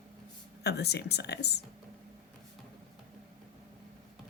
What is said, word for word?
of the same size.